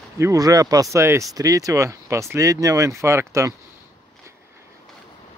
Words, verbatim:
И уже опасаясь третьего, последнего инфаркта,